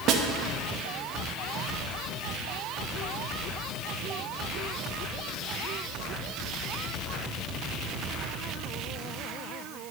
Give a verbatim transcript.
(no speech)